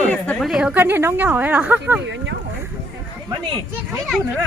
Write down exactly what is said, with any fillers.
Liệu con thì nó nhỏ hay là? Mà nè,